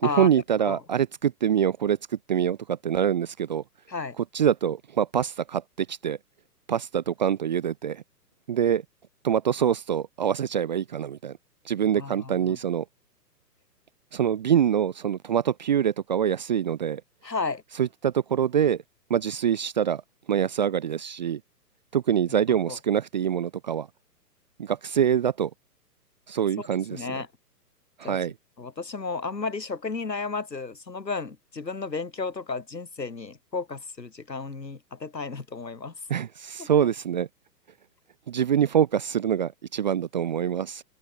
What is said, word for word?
日ああ、本にいたらなるほど。あれ作ってみようこれ作ってみようとかってなるんですけど、はい。こっちだと、まあ、パスタ買ってきてパスタドカンと茹でて、でトマトソースと合わせちゃえばいいかなみたいな。自分で簡単にあそのその瓶のそのトマトピューレとかは安いので、あ、はい。そういったところで、まあ、自炊したら、まあ、安上がりですし、特に材料もなるほど。少なくていいものとかは学生だとそういうそうで感じですね。すね。じゃあ、はい。私もあんまり食に悩まず、その分自分の勉強とか人生にフォーカスする時間に当てたいなと思います。そうですね。自分にフォーカスするのが一番だと思います。